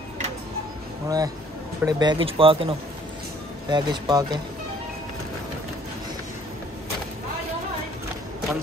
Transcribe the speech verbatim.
ਹੁਣ ਆਪਣੇ ਬੈਗ ਵਿੱਚ ਪਾ ਕੇ ਨਾ ਬੈਗ ਵਿੱਚ ਪਾ ਕੇ